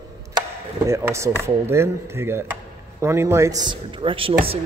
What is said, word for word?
They also fold in. They got running lights or directional signals.